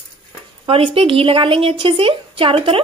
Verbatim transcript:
और इस पे घी लगा लेंगे अच्छे से चारों तरफ।